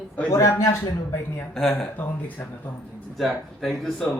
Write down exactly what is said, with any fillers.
পরে আপনি আসলেন বাইক নিয়ে, হ্যাঁ হ্যাঁ তখন দেখছি আপনি, তখন যাক থ্যাংক ইউ সো মাচ।